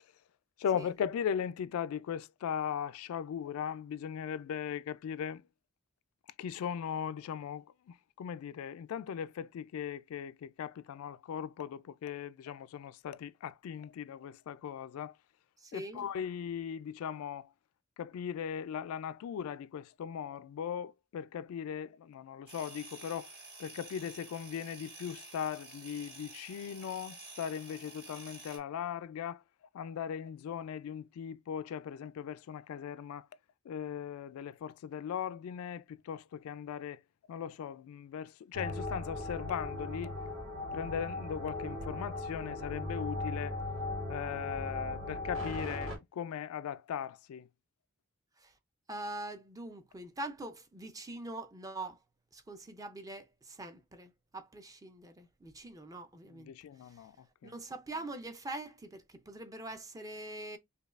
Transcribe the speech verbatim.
Diciamo, per Sì, capire l'entità di questa sciagura bisognerebbe capire chi sono, diciamo, come dire, intanto gli effetti che, che- che capitano al corpo dopo che, diciamo, sono stati attinti da questa cosa e sì, poi, diciamo, capire la, la natura di questo morbo per capire, no, non lo so, dico però per capire se conviene di più stargli vicino, stare invece totalmente alla larga, andare in zone di un tipo, cioè per esempio verso una caserma eh, delle forze dell'ordine, piuttosto che andare, non lo so, mh, verso, cioè in sostanza osservandoli, prendendo qualche informazione sarebbe utile eh, per capire come adattarsi. Uh, dunque, intanto f- vicino no, sconsigliabile sempre, a prescindere. Vicino no, ovviamente. Vicino no, ok. Non sappiamo gli effetti perché potrebbero essere